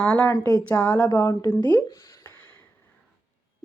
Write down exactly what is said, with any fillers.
చాలా అంటే చాలా బాగుంటుంది.